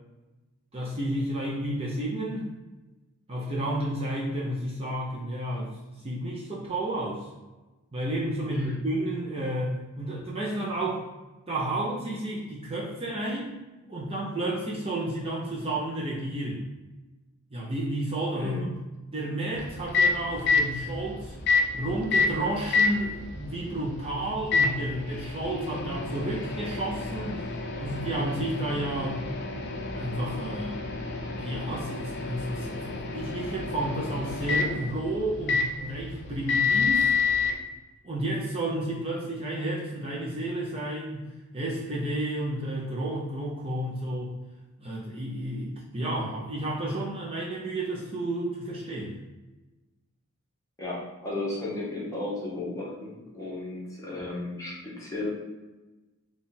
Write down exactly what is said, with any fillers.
dass Sie sich da irgendwie besingen. Auf der anderen Seite muss ich sagen, ja, es sieht nicht so toll aus. Weil eben so mit den dünnen, äh, und da, da weißt du dann auch, da hauen sie sich die Köpfe ein und dann plötzlich sollen sie dann zusammen regieren. Ja, wie, wie soll das? Der Merz hat ja da auf den Scholz rumgedroschen, wie brutal, und der, der Scholz hat dann zurückgeschossen. Also die haben sich da ja einfach, äh, ja, es ist, es ist, ich, ich empfand das auch sehr roh und recht primitiv. Und jetzt sollen sie plötzlich ein Herz und eine Seele sein, S P D und äh, GroKo und so. Äh, ich, ja, ich habe da schon meine Mühe, das zu, zu verstehen. Ja, also das können Sie auf jeden Fall auch so beobachten. Und ähm, speziell